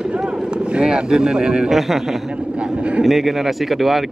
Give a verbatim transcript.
Ini Adin ini. Ini generasi kedua